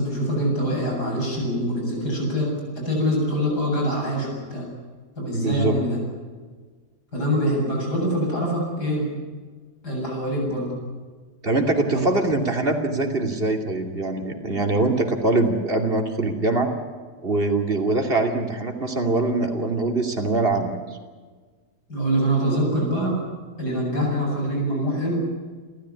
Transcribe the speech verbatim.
بيشوفك انت واقع معلش وما بتذاكرش وكده، هتلاقي في ناس بتقول لك اه جدع عاش وبتاع. طب ازاي يا بالظبط. ابني ده؟ فده ما بيحبكش برضه، فبتعرفك ايه اللي حواليك برضه. طب انت كنت في فترة الامتحانات بتذاكر ازاي طيب؟ يعني يعني لو انت كطالب قبل ما تدخل الجامعة و- وج- وداخل عليك امتحانات مثلا، ولا ولا نقول الثانوية العامة مثلا. اقول لك انا اتذكر بقى اللي نجحني او خلاني اجيب مجموع حلو،